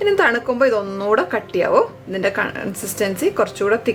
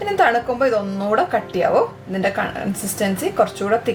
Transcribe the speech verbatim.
ഇനി തണുക്കുമ്പോൾ ഇതൊന്നുകൂടെ കട്ടിയാവും. ഇതിൻ്റെ കൺസിസ്റ്റൻസി കുറച്ചുകൂടെ